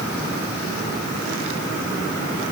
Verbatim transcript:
(no speech)